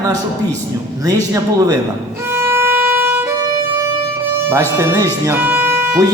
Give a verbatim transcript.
нашу пісню. Нижня половина. Бачите, нижня.